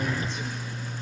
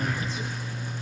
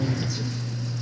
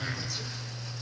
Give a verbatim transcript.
(no speech)